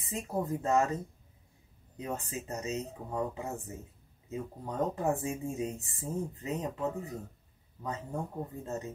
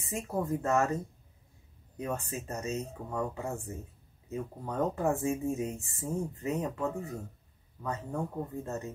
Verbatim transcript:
Se convidarem, eu aceitarei com o maior prazer. Eu com o maior prazer direi, sim, venha, pode vir, mas não convidarei